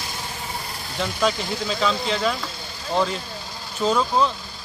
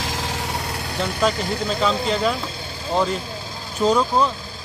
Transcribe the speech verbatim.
जनता के हित में काम किया जाए और ये चोरों को